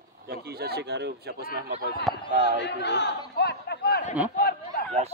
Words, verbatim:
Daqui já chegaram, já posso me arrumar para ir pro gol. Hum? Já